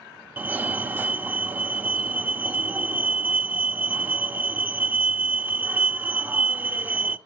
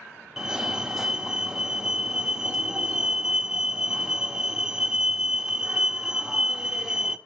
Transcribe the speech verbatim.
(no speech)